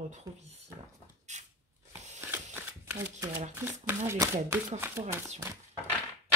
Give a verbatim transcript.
On retrouve ici. Là. Ok, alors qu'est-ce qu'on a avec la décorporation?